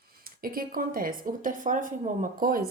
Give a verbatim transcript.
E o que que acontece? O Terfora afirmou uma coisa